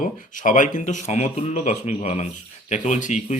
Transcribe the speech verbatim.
সবাই কিন্তু সমতুল্য দশমিক ভগ্নাংশ, যাকে বলছি ইকুই